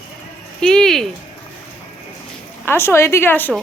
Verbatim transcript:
কি আসো, এদিকে আসো।